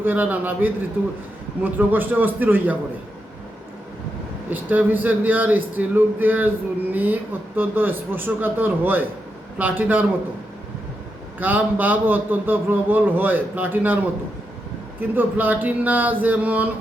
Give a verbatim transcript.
লোকেরা নানাবিধ ঋতু মূত্রকষ্টে অস্থির হইয়া পড়ে। স্ট্যাফিসেরিয়ার স্ত্রীলোকদের জন্যে অত্যন্ত স্পর্শকাতর হয় প্লাটিনার মতো, কাম ভাব অত্যন্ত প্রবল হয় প্লাটিনার মতো। কিন্তু প্লাটিনা যেমন